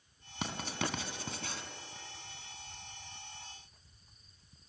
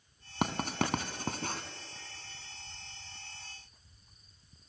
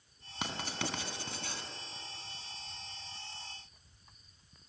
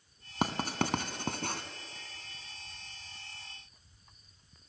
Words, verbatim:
(no speech)